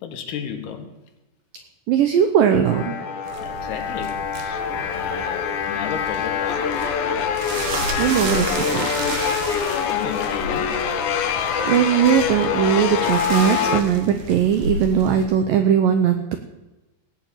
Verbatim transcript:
But still you come. Because you were alone. Exactly. Never forget. I know what it is. When you brought me the chocolates on my birthday, even though I told everyone not to